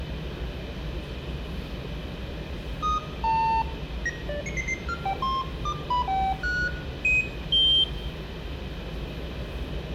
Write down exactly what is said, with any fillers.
(no speech)